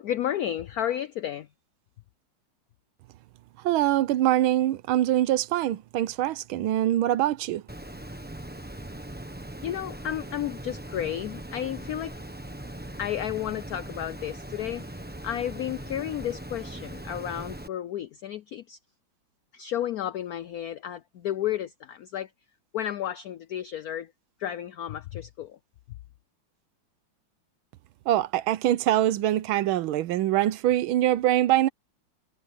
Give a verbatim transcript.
Good morning. How are you today? Hello, good morning. I'm doing just fine. Thanks for asking. And what about you? You know, I'm I'm just great. I feel like I I want to talk about this today. I've been carrying this question around for weeks, and it keeps showing up in my head at the weirdest times, like when I'm washing the dishes or driving home after school. Oh, I, I can tell it's been kind of living rent free in your brain by now.